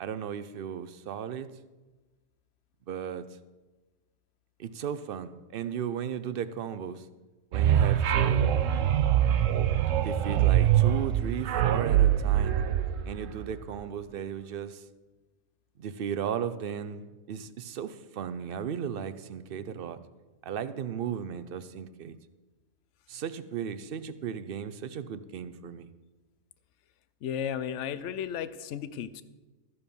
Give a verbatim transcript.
I don't know if you saw it, but it's so fun. And you, when you do the combos, when you have to defeat like two, three, four at a time, and you do the combos that you just defeat all of them, it's, it's so funny. I really like Syndicate a lot. I like the movement of Syndicate. Such a pretty, such a pretty game, such a good game for me. Yeah, I mean, I really like Syndicate